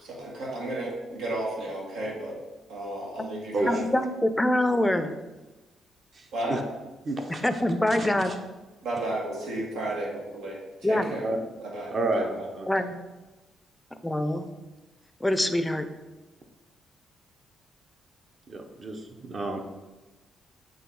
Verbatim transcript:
So I'm going to get off now, okay? But uh, I'll leave you guys. I've got the power. What? Bye, God. Bye-bye. We'll see you Friday. Take yeah. care. Bye-bye. All right. Bye. Well, what a sweetheart. Yeah, just, um,